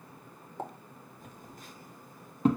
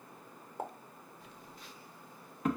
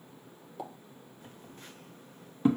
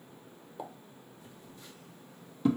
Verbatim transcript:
(no speech)